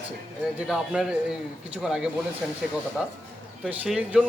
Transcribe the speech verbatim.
যেটা আপনার কিছুক্ষণ আগে বলেছেন সে কথাটা, তো সেই জন্য